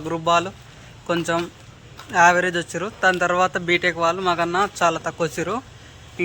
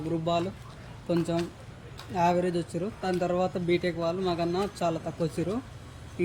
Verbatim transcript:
Group వాళ్ళు కొంచెం average వచ్చారు. దాని తర్వాత బీటెక్ వాళ్ళు మాకన్నా చాలా తక్కువ వచ్చారు.